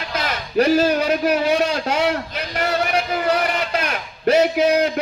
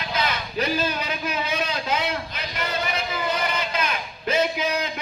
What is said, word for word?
ಎಲ್ಲಿವರೆಗೂ ಹೋರಾಟ, ಎಲ್ಲಿವರೆಗೂ ಹೋರಾಟ ಬೇಕೇ